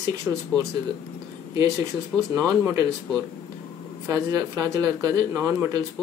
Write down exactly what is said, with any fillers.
asexual spores இது asexual spores non motile spore flagella flagella இருக்காது non motile spore